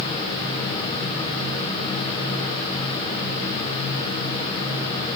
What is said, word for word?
(no speech)